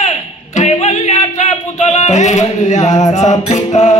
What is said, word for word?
कैवल्याचा पुतळा कैवल्याचा पुतळा